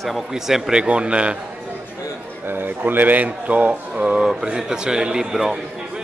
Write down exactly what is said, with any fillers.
Siamo qui sempre con, eh, con l'evento eh, presentazione del libro